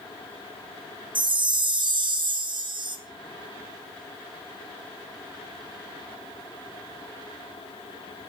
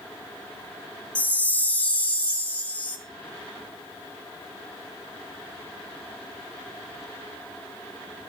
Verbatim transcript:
(no speech)